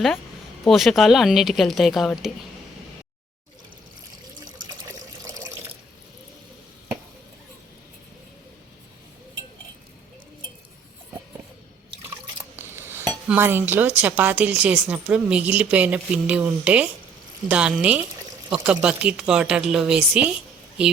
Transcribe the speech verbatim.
పోషకాలు అన్నిటికి వెళ్తాయి కాబట్టి. మన ఇంట్లో చపాతీలు చేసినప్పుడు మిగిలిపోయిన పిండి ఉంటే దాన్ని ఒక బకెట్ వాటర్లో వేసి